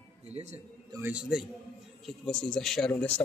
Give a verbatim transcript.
Beleza? Então é isso daí. O que, que vocês acharam dessa